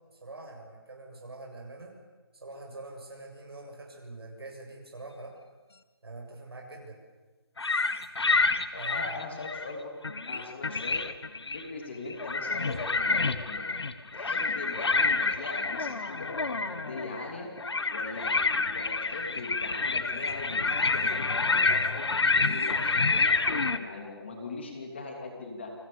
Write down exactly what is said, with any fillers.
بصراحه يعني بتكلم بصراحه للامانه، صلاح اتظلم السنه دي ان هو ما خدش الجائزه دي بصراحه. يعني انا اتفق معاك جدا. انا سألت سؤال برضه، انا سؤال فكره اللي انت مثلا تحب يبقى عندك لاعب مثلا فرديه عاليه، ولا تحب يبقى عندك لاعب وما تقوليش ان ده هيأدي لده.